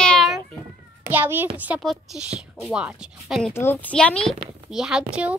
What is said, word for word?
there. Yeah, we're supposed to watch. When it looks yummy, we have to